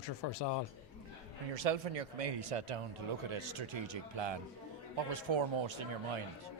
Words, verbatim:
for us all. When yourself and your committee sat down to look at a strategic plan, what was foremost in your mind?